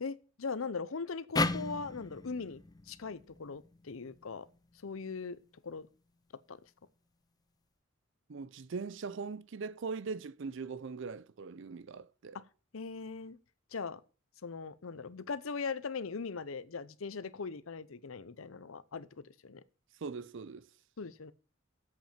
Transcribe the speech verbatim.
え、じゃあなんだろう、本当に高校はなんだろう、海に近いところっていうか、そういうところだったんですか？もう自転車本気で漕いでじゅっぷんじゅうごふんぐらいのところに海があって。あ、えー、じゃあそのなんだろう、部活をやるために海までじゃあ自転車で漕いでいかないといけないみたいなのはあるってことですよね。そうですそうです。そうですよね。